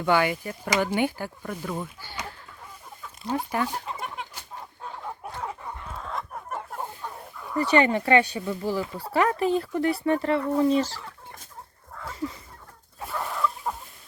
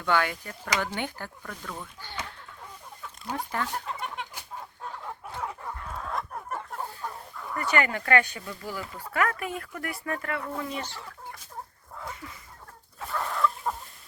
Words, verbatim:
Співають як про одних, так і про других. Ось так. Звичайно, краще би було пускати їх кудись на траву, ніж